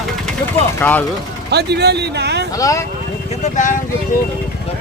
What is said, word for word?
కాదు పదివేలు కింద బేరం చెప్పు.